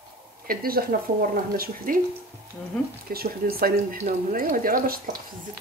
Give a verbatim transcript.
حيت ديجا حنا فورنا هنا شوحدين اها كاين شوحدين صايلين حناهم هنايا وهادي راه باش تطلق في الزيت